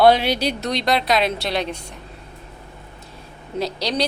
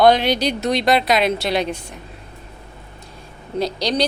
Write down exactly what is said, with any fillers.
already দুইবার current চলে গেছে, মানে এমনি